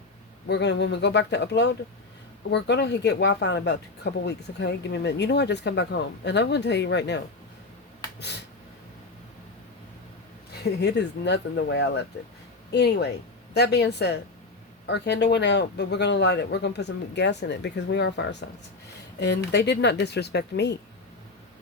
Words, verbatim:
We're gonna when we go back to upload, we're gonna get Wi-Fi in about a couple weeks. Okay, give me a minute. You know I just come back home, and I'm gonna tell you right now, it is nothing the way I left it. Anyway, that being said, our candle went out, but we're gonna light it. We're gonna put some gas in it because we are fire signs, and they did not disrespect me.